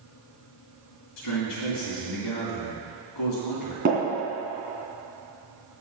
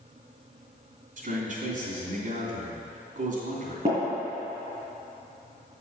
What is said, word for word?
Strange faces in a gathering cause wondering.